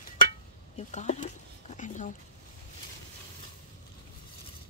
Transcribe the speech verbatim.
Chưa có đó, có ăn không?